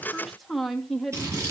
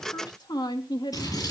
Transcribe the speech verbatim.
Half-time he had